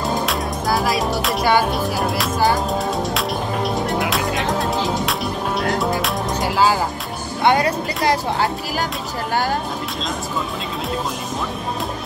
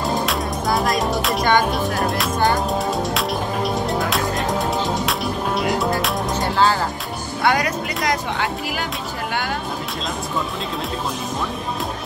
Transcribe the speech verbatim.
Dává i toto částo cerveza. Michelada. A ver, explica eso. Aquí la michelada. La michelada es con únicamente con limón.